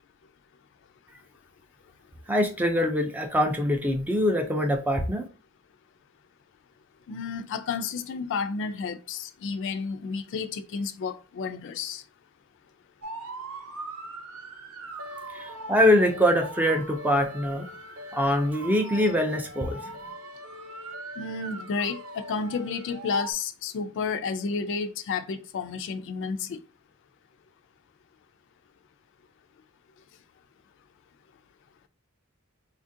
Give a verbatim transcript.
I struggle with accountability. Do you recommend a partner? Mm, a consistent partner helps. Even weekly check ins work wonders. I will record a friend to partner on weekly wellness goals. Mm, great. Accountability plus super accelerates habit formation immensely.